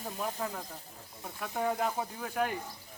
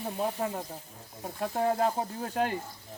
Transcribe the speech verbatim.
માથા નતા પણ છતાં આખો દિવસ આવી